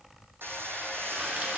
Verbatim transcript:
(no speech)